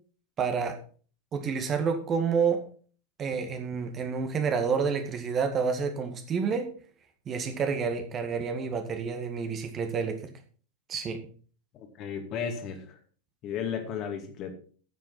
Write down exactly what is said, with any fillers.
para utilizarlo como eh, en, en un generador de electricidad a base de combustible y así cargaría, cargaría mi batería de mi bicicleta eléctrica. Sí. Ok, puede ser. Y denle con la bicicleta.